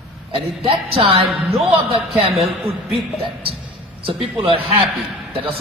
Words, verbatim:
And at that time, no other camel could beat that. So people are happy that